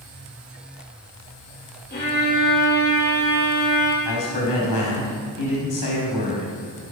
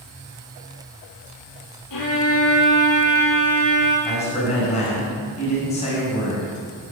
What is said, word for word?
As for Ned Land, he didn't say a word.